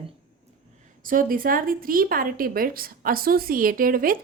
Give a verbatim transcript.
So these are the three parity bits associated with